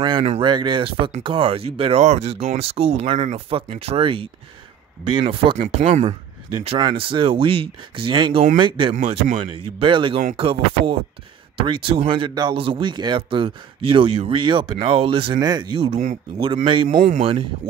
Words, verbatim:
around in ragged ass fucking cars. You better off just going to school, learning a fucking trade, being a fucking plumber, than trying to sell weed, because you ain't gonna make that much money. You barely gonna cover four, three, two hundred dollars a week after, you know, you re-up and all this and that. You would have made more money